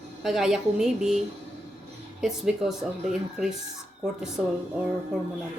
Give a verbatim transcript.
kagaya ko maybe, it's because of the increased cortisol or hormonal